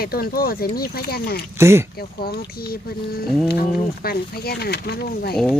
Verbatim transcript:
ต้นโพธิ์จะมีพญานาคเจ้าของที่เพิ่นเอารูปปั้นพญานาคมาลงไว้